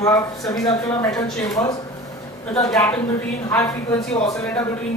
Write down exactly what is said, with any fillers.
You have semiconductor metal chambers with a gap in between, high frequency oscillator between